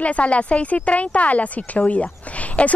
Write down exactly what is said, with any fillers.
a las seis y treinta a la ciclovía. Es